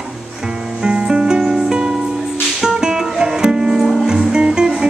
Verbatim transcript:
(no speech)